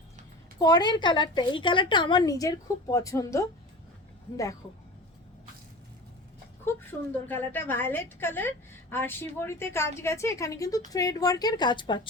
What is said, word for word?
পরের কালারটা, এই কালারটা আমার নিজের খুব পছন্দ, দেখো খুব সুন্দর কালারটা, ভায়োলেট কালার। আর শিবরিতে কাজ গেছে, এখানে কিন্তু থ্রেড ওয়ার্কের কাজ পাচ্ছ